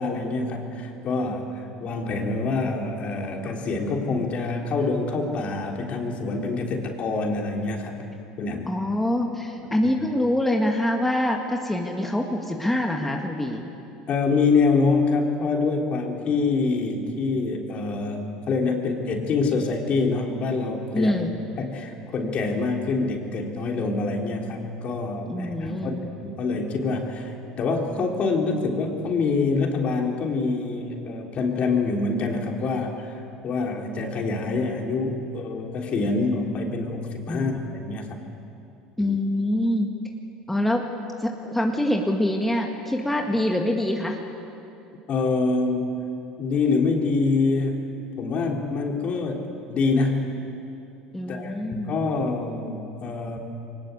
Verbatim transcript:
อะไรเนี่ยครับก็วางแผนไว้ว่าเอ่อเกษียณก็คงจะเข้าดงเข้าป่าไปทำสวนเป็นเกษตรกรอะไรเงี้ยครับคุณแอมอ๋ออันนี้เพิ่งรู้เลยนะคะว่าเกษียณเดี๋ยวนี้เขาหกสิบห้าเหรอคะคุณบีเอ่อมีแนวโน้มครับเพราะด้วยความที่ที่เอ่อเขาเรียกนะเป็น aging society เนาะบ้านเราขยับอืมคนแก่มากขึ้นเด็กเกิดน้อยลงอะไรเงี้ยครับก็อืในอนาคตมก็เลยคิดว่าแต่ว่าเขาก็รู้สึกว่าเขามีรัฐบาลก็มีเอ่อแพลนๆอยู่เหมือนกันนะครับว่าว่าจะขยายอายุเอ่อเกษียณออกไปเป็นหกสิบห้าอะไรเงี้ยครับอืมอ๋อแล้วความคิดเห็นคุณบีเนี่ยคิดว่าดีหรือไม่ดีคะเอ่อดีหรือไม่ดีผมว่ามันก็ดีนะ อืแต่ก็มเอ่อ